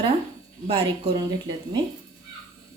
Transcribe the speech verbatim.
बारीक करून घेतलेत मी.